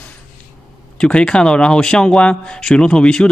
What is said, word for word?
就可以看到，然后相关水龙头维修的